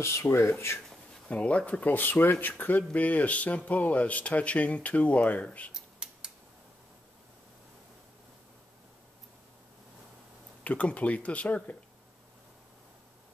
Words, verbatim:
Switch. An electrical switch could be as simple as touching two wires. To complete the circuit.